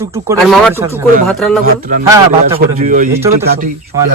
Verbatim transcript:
টুকটুক করে আর মামা টুকটুক করে ভাত রান্না করে হ্যাঁ ভাত করে স্টোভে তো